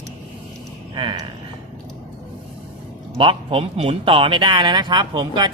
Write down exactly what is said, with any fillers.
อ่าบล็อกผมหมุนต่อไม่ได้แล้วนะครับผมก็